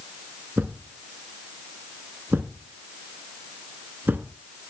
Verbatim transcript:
(no speech)